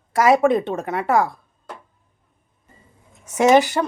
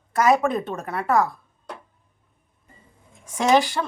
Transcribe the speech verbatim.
കായപ്പൊടി ഇട്ട് കൊടുക്കണം കേട്ടോ. ശേഷം